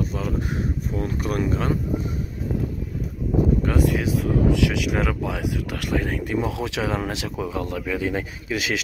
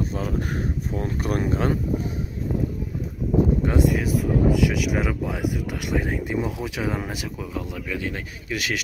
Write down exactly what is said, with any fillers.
fon qilingan gaz ve su şişeçleri bayızı taşlayın. Demoqchi joylarni necha qo'yganlar bu yerda kirish